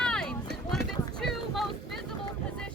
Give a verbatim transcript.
times in one of its two most visible positions.